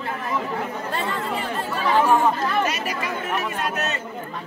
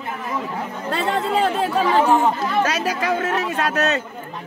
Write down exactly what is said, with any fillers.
Đây ra chứ liệu đây con này. Đây đây cao lên đi sao đây.